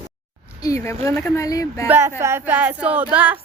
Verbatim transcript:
І ви були на каналі Бе Фе Фе Сода.